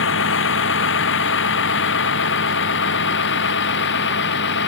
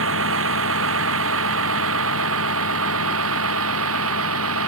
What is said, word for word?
(no speech)